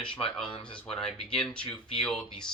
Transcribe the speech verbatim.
my ohms is when I begin to feel the